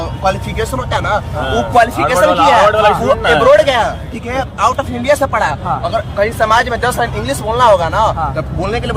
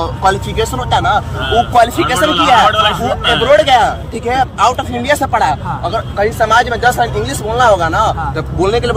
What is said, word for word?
Qualification होता है ना, वो क्वालिफिकेशन किया है, वो एब्रोड गया, ठीक है, आउट ऑफ इंडिया से पढ़ा। अगर कहीं समाज में दस इंग्लिश बोलना होगा ना, तो बोलने के लिए